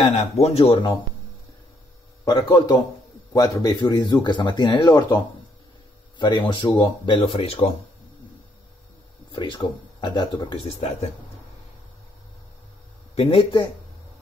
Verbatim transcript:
Anna, buongiorno. Ho raccolto quattro bei fiori di zucca stamattina nell'orto, faremo un sugo bello fresco, fresco, adatto per quest'estate. Pennette